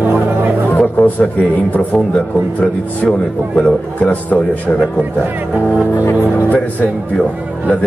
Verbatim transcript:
qualcosa che è in profonda contraddizione con quello che la storia ci ha raccontato. Per esempio, la